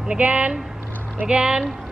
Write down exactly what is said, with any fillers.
And again, and again.